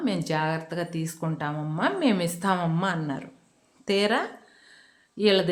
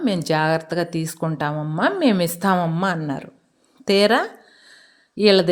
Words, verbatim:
మేము జాగ్రత్తగా తీసుకుంటామమ్మా, మేము ఇస్తామమ్మా అన్నారు. తీరా వీళ్ళ